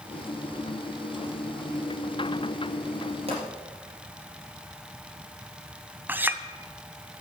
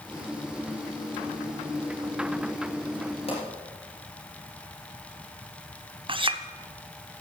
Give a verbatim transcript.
(no speech)